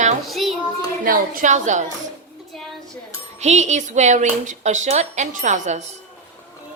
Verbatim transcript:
No, no, trousers. He is wearing a shirt and trousers.